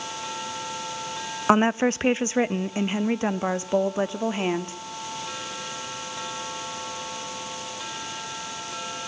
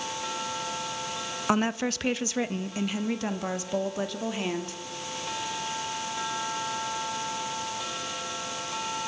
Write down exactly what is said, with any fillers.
On that first page was written, in Henry Dunbar's bold, legible hand,